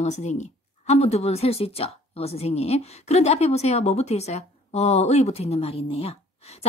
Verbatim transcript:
영어 선생님. 한 분, 두 분 셀 수 있죠? 영어 선생님. 그런데 앞에 보세요. 뭐 붙어 있어요? 어, 의 붙어 있는 말이 있네요. 자,